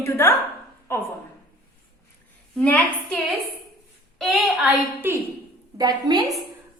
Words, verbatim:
into the oven. Next is A I T. That means